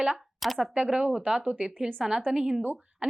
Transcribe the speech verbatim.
आ सत्याग्रह होता तो तेथील सनातनी हिंदू आणि